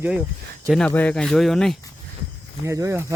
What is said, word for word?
જોયો જેના ભાઈએ કાંઈ જોયો નહીં મેં જોયો